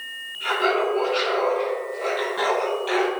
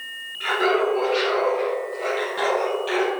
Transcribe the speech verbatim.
I got a one child, I can call it.